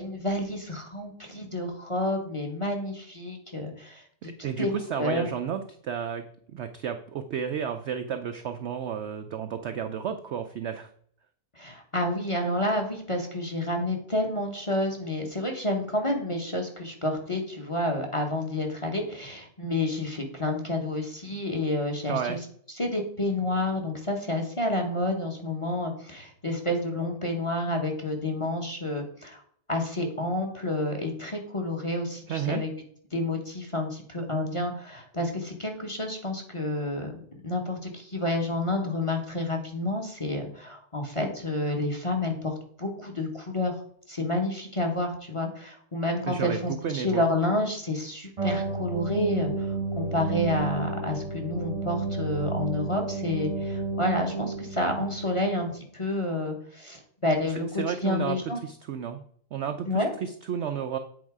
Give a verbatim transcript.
Une valise remplie de robes, mais magnifiques, heu, de Et et toutes du les coup, c'est un voyage couleurs. en Inde qui t'a bah, qui a opéré un véritable changement, heu, dans dans ta garde-robe quoi, au final? Ah oui, alors là, oui, parce que j'ai ramené tellement de choses, mais c'est vrai que j'aime quand même mes choses que je portais, tu vois, heu, avant d'y être allée, mais j'ai fait plein de cadeaux aussi et heu, j'ai acheté Ouais. aussi, tu sais, des peignoirs, donc ça, c'est assez à la mode en ce moment, heu, d'espèces de longs peignoirs avec, heu, des manches, heu, assez amples, heu et très colorés aussi, tu Mmh sais, mh. avec des des motifs un petit peu indiens. Parce que c'est quelque chose, je pense que n'importe qui qui voyage en Inde remarque très rapidement, c'est, heu, en fait, heu, les femmes, elles portent beaucoup de couleurs. C'est magnifique à voir, tu vois? Ou même quand elles J'aurais font beaucoup aimé sécher leur voir. linge, c'est super coloré, heu, comparé à à ce que nous on porte, heu, en Europe. C'est voilà, je pense que ça ensoleille un petit peu, heu, bah, le le C'est c'est vrai que nous, quotidien on est des un peu gens. tristoun, hein. On est un peu plus Ouais. tristoun en Europe.